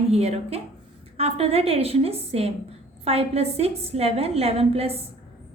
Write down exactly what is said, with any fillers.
here. Okay, after that addition is same. five plus six, eleven, eleven plus